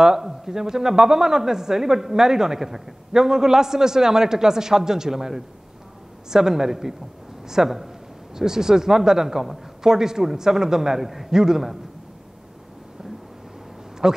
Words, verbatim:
কি যেন বলছিলাম না, বাবা মা নট নেসেসারিলি, বাট ম্যারিড অনেকে থাকে। যেমন মনে করো লাস্ট সেমেস্টারে আমার একটা ক্লাসে সাতজন ছিল married, seven married people, seven. So, so it's not that uncommon. forty students, seven of them married. You do the math.